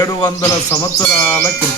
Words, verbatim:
ఏడు వందల సంవత్సరాల క్రితం